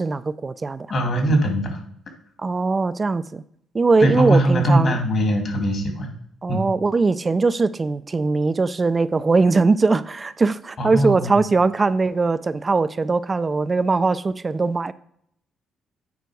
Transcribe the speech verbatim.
是哪个国家的？呃，日本的。哦，这样子，因为对，因为我包括他们的动平常漫我也特别喜欢。哦，嗯。我以前就是挺挺迷，就是那个《火影忍者》，就当时我超哦。喜欢看那个整套，我全都看了，我那个漫画书全都买。